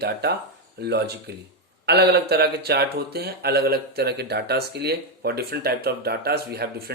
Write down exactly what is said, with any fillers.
Data logically. अलग अलग तरह के चार्ट होते हैं अलग अलग तरह के डाटास के लिए। For different types of datas we have different